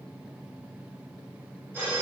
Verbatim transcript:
(no speech)